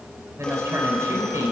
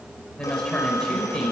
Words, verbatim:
Then let's turn in two themes.